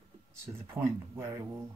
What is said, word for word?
to the point where it will